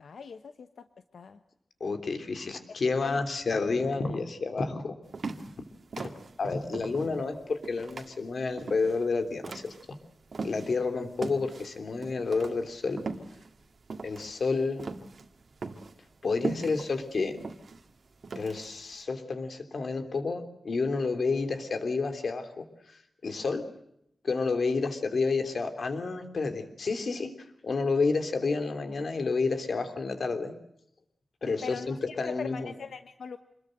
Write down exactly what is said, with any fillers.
Ay, esa sí está, está. Uy, qué difícil. ¿Qué va hacia arriba y hacia abajo? A ver, la luna no es porque la luna se mueve alrededor de la Tierra, ¿cierto? La Tierra tampoco porque se mueve alrededor del Sol. El Sol... Podría ser el Sol que... Pero el Sol también se está moviendo un poco y uno lo ve ir hacia arriba, hacia abajo. El Sol, que uno lo ve ir hacia arriba y hacia abajo. Ah, no, no, no, espérate. Sí, sí, sí. Uno lo ve ir hacia arriba en la mañana y lo ve ir hacia abajo en la tarde. Pero el Pero Sol no siempre está en el mismo... permanece en el mismo lugar.